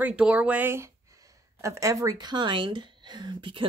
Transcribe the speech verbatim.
every doorway of every kind because